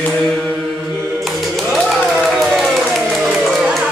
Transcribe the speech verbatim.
you.